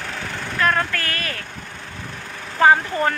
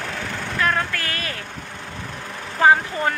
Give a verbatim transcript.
การันตีความทน